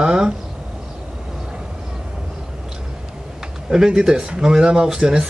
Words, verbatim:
El veintitrés no me da más opciones.